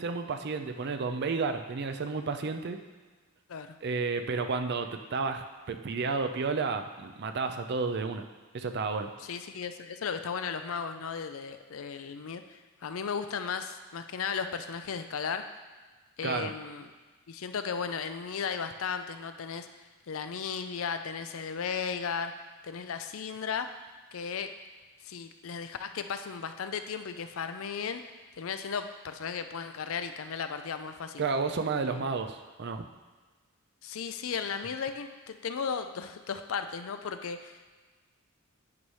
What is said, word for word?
ser muy paciente. Poner con Veigar tenía que ser muy paciente. Claro. Eh, pero cuando te estabas pideado piola, matabas a todos de una. Eso estaba bueno. Sí, sí, eso, eso es lo que está bueno de los magos, ¿no? De, de, del mid. A mí me gustan más, más que nada los personajes de escalar. Claro. Eh, y siento que, bueno, en mid hay bastantes, ¿no? Tenés la Nibia, tenés el Veigar, tenés la Syndra, que si les dejás que pasen bastante tiempo y que farmeen, terminan siendo personajes que pueden carrear y cambiar la partida muy fácil. Claro, vos sos más de los magos, ¿o no? Sí, sí, en la mid lane tengo dos, dos, dos partes, ¿no? Porque